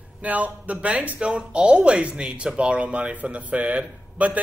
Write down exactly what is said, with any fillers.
Now, the banks don't always need to borrow money from the Fed, but they